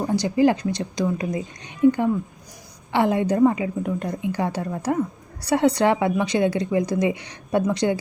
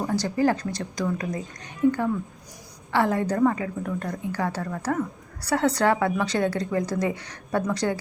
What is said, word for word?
అని చెప్పి లక్ష్మి చెప్తూ ఉంటుంది. ఇంకా అలా ఇద్దరు మాట్లాడుకుంటూ ఉంటారు. ఇంకా ఆ తర్వాత సహస్ర పద్మాక్షి దగ్గరికి వెళ్తుంది. పద్మాక్షి దగ్గర